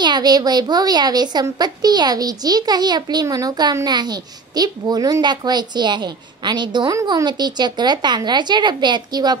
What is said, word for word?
यावे, वैभव यावे, संपत्ती यावी, जी काही आपली मनोकामना आहे ती बोलून दाखवायची आहे. आणि दोन गोमती चक्र तांदळाच्या डब्यात किंवा